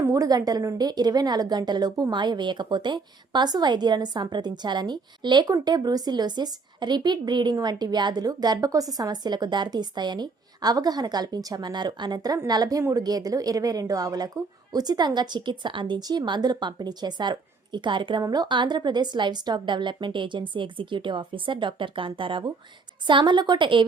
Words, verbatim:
మూడు గంటల నుండి ఇరవై నాలుగు గంటలలోపు మాయ వేయకపోతే పశు వైద్యులను సంప్రదించాలని, లేకుంటే బ్రూసిల్లోసిస్, రిపీట్ బ్రీడింగ్ వంటి వ్యాధులు గర్భకోశ సమస్యలకు దారితీస్తాయని అవగాహన కల్పించామన్నారు. అనంతరం నలభై మూడు గేదెలు, ఇరవై రెండు ఆవులకు ఉచితంగా చికిత్స అందించి మందులు పంపిణీ చేశారు. ఈ కార్యక్రమంలో Andhra Pradesh live stack development agency executive officer doctor Kantharao, Samarlakota